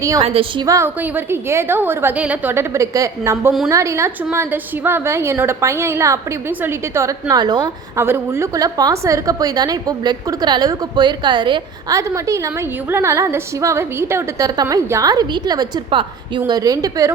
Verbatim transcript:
அந்த சிவாவுக்கும் இவருக்கு ஏதோ ஒரு வகையில தொடர்பு இருக்கு. நம்ம முன்னாடிலாம் சும்மா அந்த சிவாவை என்னோட பையன் இல்லை அப்படி இப்படின்னு சொல்லிட்டு துரத்தினாலும் அவர் உள்ளுக்குள்ள பாசம் இருக்க போய் தானே இப்போ பிளட் கொடுக்குற அளவுக்கு போயிருக்காரு. அது மட்டும் இல்லாமல் இவ்வளோ நாளாக அந்த சிவாவை வீட்டை விட்டு துரத்தாம யார் வீட்டில் வச்சிருப்பா? இவங்க ரெண்டு பேரும்